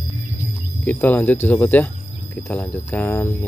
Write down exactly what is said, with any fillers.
Kita lanjut ya sobat ya, kita lanjutkan.